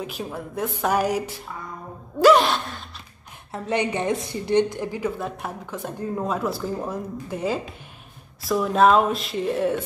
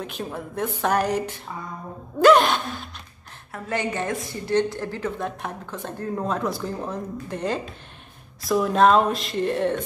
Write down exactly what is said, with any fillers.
Working on this side. Ow. I'm lying, guys. She did a bit of that part because I didn't know what was going on there. So now she is